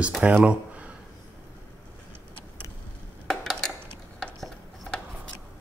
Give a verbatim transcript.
this panel.